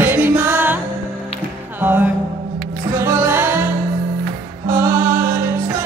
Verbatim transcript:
Baby, my heart is gonna last.